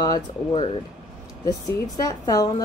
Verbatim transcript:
God's word. The seeds that fell on the